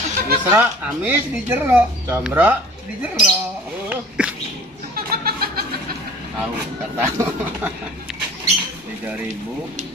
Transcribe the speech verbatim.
Isra, amis di jero, combro di jero. Tahu, tahu. Tiga ribu.